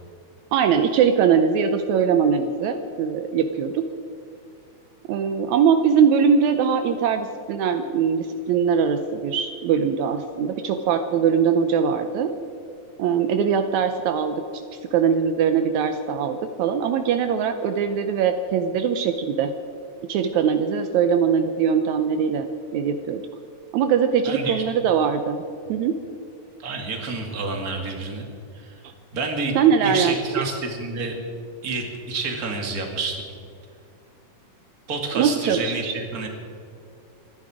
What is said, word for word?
Aynen, içerik analizi ya da söylem analizi e, yapıyorduk. E, ama bizim bölümde daha interdisipliner, disiplinler arası bir bölümdü aslında. Birçok farklı bölümden hoca vardı. E, edebiyat dersi de aldık, psikanaliz üzerine bir ders de aldık falan. Ama genel olarak ödevleri ve tezleri bu şekilde. İçerik analizi ve söylem analizi yöntemleriyle yapıyorduk. Ama gazetecilik yani, konuları da vardı. Hı hı. Yani yakın alanlar birbirine. Ben de Sen yüksek lisans tezimde içerik analizi yapmıştım. Podcast üzerine içerik analizi.